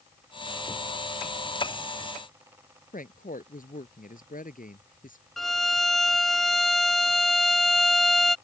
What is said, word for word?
Frank Court was working at his bread again. His